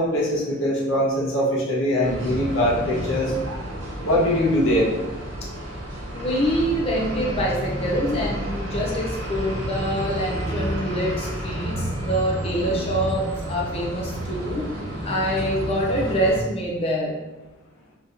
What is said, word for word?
Places with a strong sense of history and unique architectures. What did you do there? We rented bicycles and just explored the lantern-lit streets. The tailor shops are famous too. I got a dress made there.